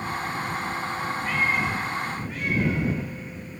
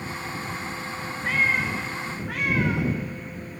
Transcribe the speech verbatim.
(no speech)